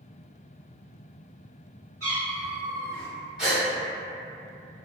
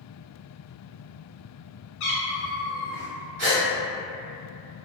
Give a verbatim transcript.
(no speech)